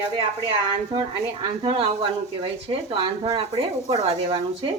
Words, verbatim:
હવે આપણે આ આંધણ અને આંધણ આવવાનું કહેવાય છે, તો આંધણ આપણે ઉકળવા દેવાનું છે.